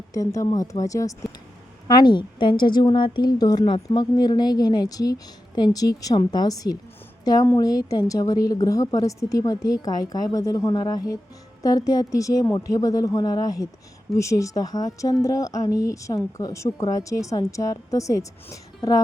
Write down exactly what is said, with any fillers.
अत्यंत महत्त्वाचे असते आणि त्यांच्या जीवनातील धोरणात्मक निर्णय घेण्याची त्यांची क्षमता असेल. त्यामुळे त्यांच्यावरील ग्रह परिस्थितीमध्ये काय काय बदल होणार आहेत तर ते अतिशय मोठे बदल होणार आहेत. विशेषतः चंद्र आणि शंक शुक्राचे संचार तसेच रा